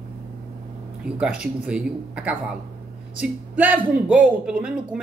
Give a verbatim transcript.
E o castigo veio a cavalo. Se leva um gol, pelo menos no começo,